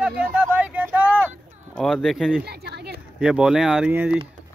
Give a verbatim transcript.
गेंदा भाई गेंदा। और देखें जी ये बॉलें आ रही हैं जी।